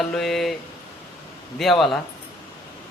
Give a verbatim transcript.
चाललोय देवाला.